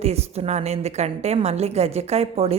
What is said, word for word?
తీస్తున్నాను, ఎందుకంటే మళ్ళీ గజ్జికాయ పొడి